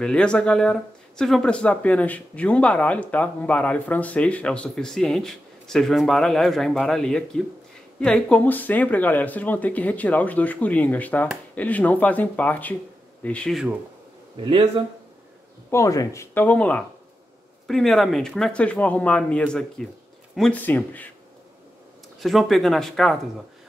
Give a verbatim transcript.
Beleza, galera? Vocês vão precisar apenas de um baralho, tá? Um baralho francês é o suficiente. Vocês vão embaralhar, eu já embaralhei aqui. E aí, como sempre, galera, vocês vão ter que retirar os dois coringas, tá? Eles não fazem parte deste jogo. Beleza? Bom, gente, então vamos lá. Primeiramente, como é que vocês vão arrumar a mesa aqui? Muito simples. Vocês vão pegando as cartas, ó.